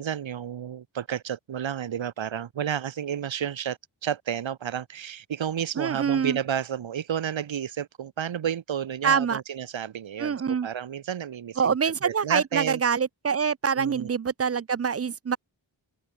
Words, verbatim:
Minsan yung pagka-chat mo lang, eh, 'di ba parang wala kasing emosyon chat chat, eh, 'no, parang ikaw mismo habang Mm. binabasa mo, ikaw na nag-iisip kung paano ba yung tono niya Tama. habang sinasabi niya yun. So, Mm. parang minsan Oo, minsan nami-misinterpret nga kahit natin. nagagalit ka, eh, parang Hmm. hindi mo talaga mais ma